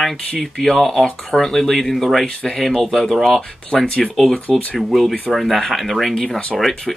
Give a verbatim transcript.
and Q P R are currently leading the race for him, although there are plenty of other clubs who will be throwing their hat in the ring. Even I saw Ipswich